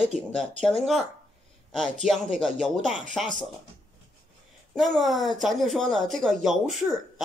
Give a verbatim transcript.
顶的天灵盖，哎，将这个犹大杀死了。那么咱就说了，这个犹氏